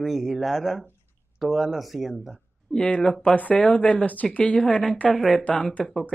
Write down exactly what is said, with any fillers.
vigilara toda la hacienda. Y los paseos de los chiquillos eran carreta antes, porque